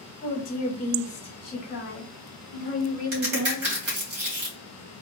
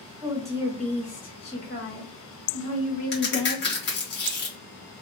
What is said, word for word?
Oh, dear beast, she cried. Are you really dead?